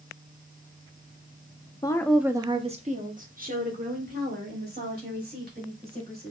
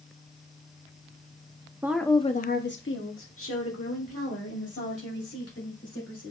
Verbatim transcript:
Far over the harvest fields showed a growing pallor in the solitary seat beneath the cypresses.